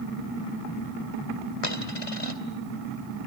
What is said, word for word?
(no speech)